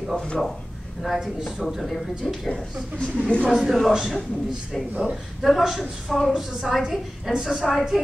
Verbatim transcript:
of law. And I think it's totally ridiculous, because the law shouldn't be stable. The law should follow society, and society